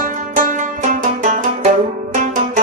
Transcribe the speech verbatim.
(no speech)